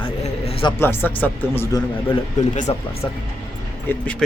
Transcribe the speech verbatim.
hesaplarsak, sattığımızı dönüme bölüp, bölüp hesaplarsak yetmiş